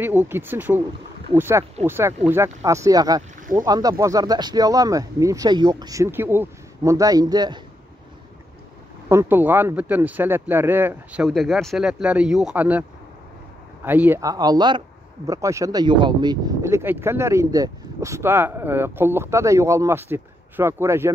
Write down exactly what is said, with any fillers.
O gitsin şol usak, usak, uzak Asiyaga. Ol anda bazarda işley alamı? Menimçe yok. Çünkü ol munda indi unutulgan bütün seletlere, savdogar seletlere yok anı. Ay allar bir kaçanda yok almay. Elek aytkanlar indi usta kullukta da yok almaz dip. Şu akura